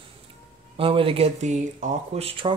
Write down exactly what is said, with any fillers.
Only way to get the Aqua Truck